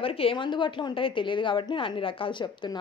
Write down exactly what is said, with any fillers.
ఎవరికి ఏం అందుబాటులో ఉంటాయో తెలియదు కాబట్టి నేను అన్ని రకాలు చెప్తున్నాను.